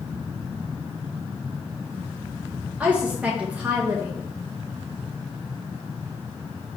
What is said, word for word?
I suspect it's high living.